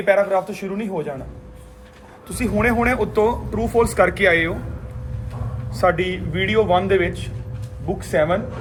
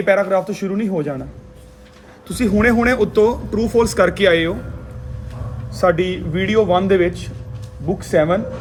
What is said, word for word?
Paragraph ਤੋਂ ਸ਼ੁਰੂ ਨਹੀਂ ਹੋ ਜਾਣਾ। ਤੁਸੀਂ ਹੁਣੇ ਹੁਣੇ ਉੱਤੋਂ ਟਰੂ ਫੋਲਸ ਕਰਕੇ ਆਏ ਹੋ ਸਾਡੀ ਵੀਡੀਓ वन ਦੇ ਵਿੱਚ ਬੁੱਕ ਸੈਵਨ